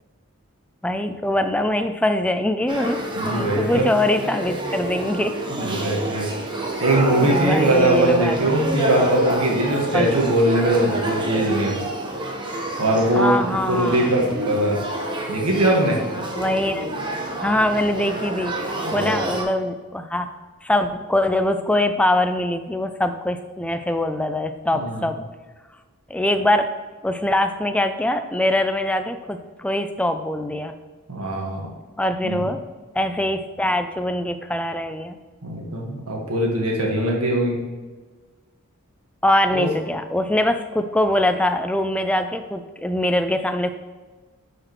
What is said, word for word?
भाई को वरना वहीं फंस जाएंगे, हम हमको कुछ और ही साबित कर देंगे। एक मूवी थी मतलब भाई, मैंने देखी वो की थी जिसका जो बोलने का कुछ चीज नहीं है और वो हाँ हाँ वो भी कर सकता था। देखी थी आपने? वही। हाँ मैंने देखी थी। वो ना मतलब हाँ, सबको जब उसको ये पावर मिली थी वो सबको इस- ऐसे बोलता था स्टॉप स्टॉप। एक बार उसने लास्ट में क्या किया, मिरर में जाके खुद को ही स्टॉप बोल दिया, हाँ और फिर वो ऐसे ही स्टैचू बन के खड़ा रह गया। एकदम, अब पूरी दुनिया चलने लग गई होगी। और नहीं तो उस क्या, उसने बस खुद को बोला था रूम में जाके खुद मिरर के सामने